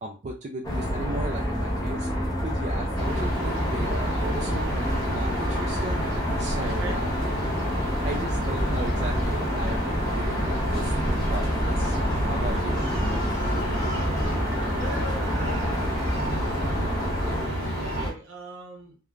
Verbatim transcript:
um, put to good use anymore. Like in my case, but yeah, I found it really great hours, um, interested. So I just don't know exactly what I am doing this podcast. How about you? Okay, um,